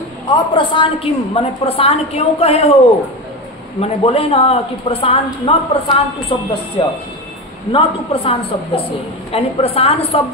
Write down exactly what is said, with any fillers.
अप्रसान किम माने प्रसान क्यों कहे हो, माने बोले ना कि प्रसान न प्रशांत शब्द से न तो प्रशांत शब्द से, यानी प्रशांत शब्द